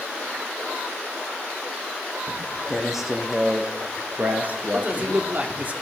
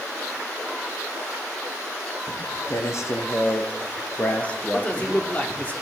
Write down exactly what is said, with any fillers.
Dennis will have grass. What does he look like?